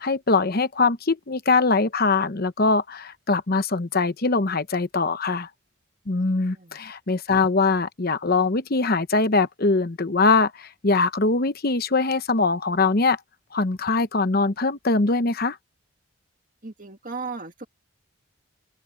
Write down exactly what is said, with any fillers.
ให้ปล่อยให้ความคิดมีการไหลผ่าน แล้วก็กลับมาสนใจที่ลมหายใจต่อค่ะ อืม ไม่ทราบว่าอยากลองวิธีหายใจแบบอื่น หรือว่าอยากรู้วิธีช่วยให้สมองของเราเนี่ยผ่อนคลายก่อนนอนเพิ่มเติมด้วยไหมคะ? จริง ๆ ก็ สุ